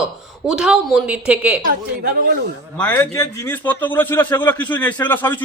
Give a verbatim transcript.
উধাও মন্দির থেকে। মায়ের যে জিনিসপত্রগুলো ছিল সেগুলো কিছুই নেই, সেগুলো সবই